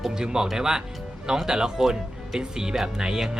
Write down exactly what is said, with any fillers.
ผมถึงบอกได้ว่าน้องแต่ละคนเป็นสีแบบไหนยังไง